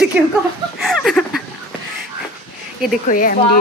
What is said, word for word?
क्यों को ये देखो ये एमडी